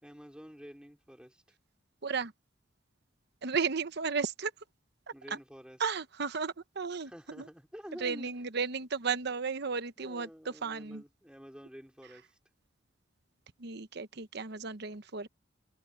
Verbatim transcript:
Amazon rainforest. पूरा raining forest rain forest raining raining तो बंद हो गई, हो रही थी बहुत तूफान। Amazon rainforest। ठीक है ठीक है, Amazon rainforest।